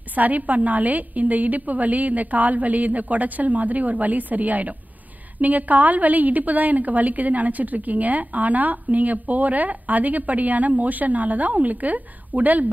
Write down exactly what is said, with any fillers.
சரி பண்ணாலே இந்த இடுப்பு வலி, இந்த கால் வலி, இந்த குடைச்சல் மாதிரி ஒரு வலி சரியாயிடும். நீங்கள் கால் வலி இடுப்பு தான் எனக்கு வலிக்குதுன்னு நினச்சிட்டு இருக்கீங்க. ஆனால் நீங்கள் போகிற அதிகப்படியான மோஷன்னால தான் உங்களுக்கு உடல்